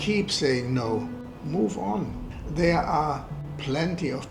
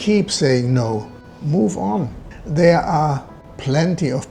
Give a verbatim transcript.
Keep saying no. Move on. There are plenty of